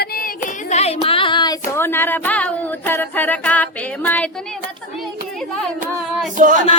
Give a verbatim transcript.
घी जाय माय सोनार भाऊ थर थर कापे माय तुनी रत्नी घी जाय माय सोनार